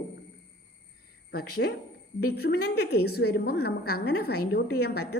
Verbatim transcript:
പക്ഷേ determinant case വരുമ്പം നമുക്ക് അങ്ങനെ ഫൈൻഡ് ഔട്ട് ചെയ്യാൻ പറ്റ